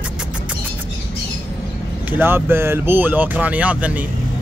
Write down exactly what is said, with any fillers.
كلاب البول اوكرانيات ذني